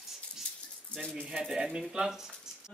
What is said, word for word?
Then we had the admin clerk.